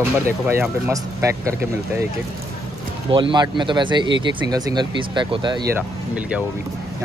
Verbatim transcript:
Number देखो भाई, यहाँ पे मस्त पैक करके मिलता है एक एक। वॉलमार्ट में तो वैसे एक एक सिंगल सिंगल पीस पैक होता है। ये रहा, मिल गया वो भी।